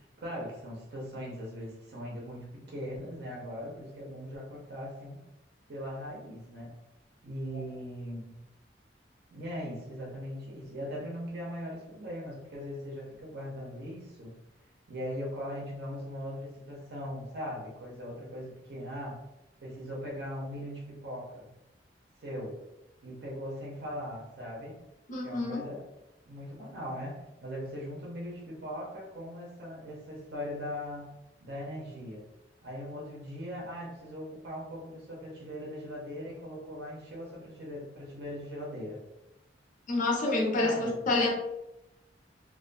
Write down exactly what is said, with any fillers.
Claro que são situações, às vezes, que são ainda muito pequenas, né, agora, por isso que é bom já cortar, assim, pela raiz, né? E, e é isso, exatamente isso. E até para não criar maiores problemas, porque às vezes você já fica guardando isso, e aí ocorre, digamos, uma outra situação, sabe? Coisa, outra coisa pequena, ah, precisou pegar um milho de pipoca seu, e pegou sem falar, sabe? Que é uma Uhum. coisa muito banal, né? Mas aí você junta o milho de pipoca com essa, essa história da, da energia. Aí um outro dia, ah, precisou ocupar um pouco da sua prateleira da geladeira e colocou lá, encheu a sua prateleira, prateleira de geladeira. Nossa, amigo, parece que você Sabe? tá lendo.